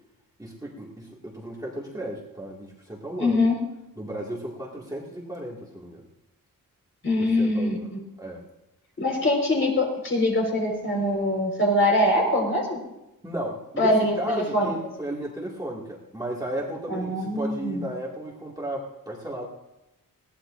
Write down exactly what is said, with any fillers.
Isso, isso eu estou falando de cartão de crédito, tá? vinte por cento ao ano. Uhum. No Brasil são quatrocentos e quarenta, se não me engano. Hum. É. Mas quem te liga, te liga oferecendo o celular é a Apple mesmo? Não. Foi a linha telefônica? Foi a linha telefônica. Mas a Apple também, uhum. você pode ir na Apple e comprar parcelado.